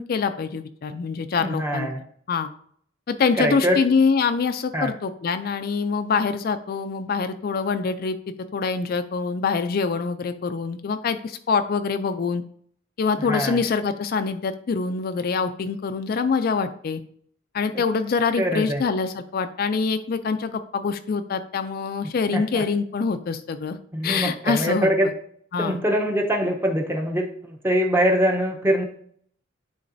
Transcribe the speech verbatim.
केला पाहिजे विचार म्हणजे चार लोकांचा. हां. हां. तर त्यांच्या काय-काय दृष्टीने आम्ही असं हां. करतो प्लॅन आणि मग बाहेर जातो. मग बाहेर थोडं वन डे ट्रिप तिथं थोडा एन्जॉय करून, बाहेर जेवण वगैरे करून किंवा काहीतरी स्पॉट वगैरे बघून किंवा थोडंसं हां. निसर्गाच्या सानिध्यात फिरून वगैरे आउटिंग करून जरा मजा वाटते आणि अ, तेवढंच जरा खरंच रिफ्रेश आहे. झाल्यासारखं वाटतं आणि एकमेकांच्या गप्पा-गोष्टी होतात. त्यामुळं शेअरिंग केअरिंग पण होतंच सगळं. मग काय म्हणजे असं थोडक्यात होतं. हां. संतुलन म्हणजे चांगल्या पद्धतीने म्हणजे तुमचंही बाहेर जाणं, फिरणं